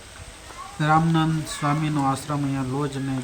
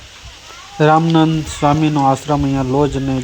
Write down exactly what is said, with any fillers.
રામાનંદ સ્વામીનો આશ્રમ અહીંયા લોજ ને